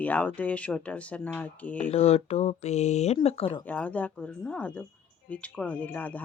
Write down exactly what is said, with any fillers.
ಯಾವುದೇ ಶೋಟರ್ಸನ್ನು ಹಾಕಿ ಟೋಪಿ ಏನು ಬೇಕಾರೋ ಯಾವುದೇ ಹಾಕಿದ್ರು ಅದು ಬಿಚ್ಕೊಳ್ಳೋದಿಲ್ಲ. ಅದು